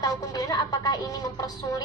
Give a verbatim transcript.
tahu kemudian apakah ini mempersulit